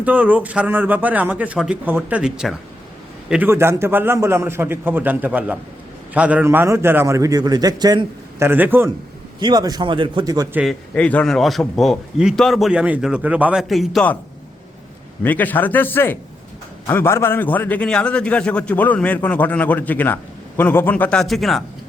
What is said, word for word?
তো রোগ সারানোর ব্যাপারে আমাকে সঠিক খবরটা দিচ্ছে না, এটুকু জানতে পারলাম বলে আমরা সঠিক খবর জানতে পারলাম। সাধারণ মানুষ যারা আমার ভিডিওগুলি দেখছেন তারা দেখুন কীভাবে সমাজের ক্ষতি করছে এই ধরনের অসভ্য ইতর বলি আমি এই লোকের, বাবা একটা ইতর মেয়েকে সারাতে এসছে। আমি বারবার আমি ঘরে ডেকে নিয়ে আলাদা জিজ্ঞাসা করছি, বলুন মেয়ের কোনো ঘটনা ঘটেছে কিনা, কোনো গোপন কথা আছে কিনা।